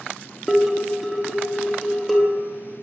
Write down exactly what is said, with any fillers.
(no speech)